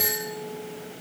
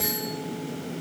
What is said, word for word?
(no speech)